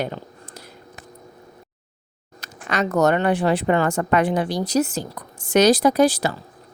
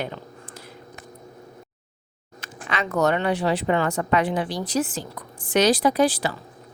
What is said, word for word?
Agora, nós vamos para a nossa página vinte e cinco. Sexta questão.